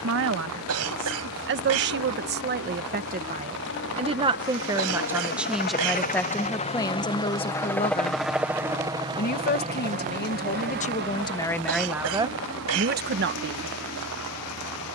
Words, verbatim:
smile on her face, as though she were but slightly affected by it, and did not think very much on the change it might effect in her plans and those of her lover. When you first came to me and told me that you were going to marry Mary Lowther, I knew it could not be.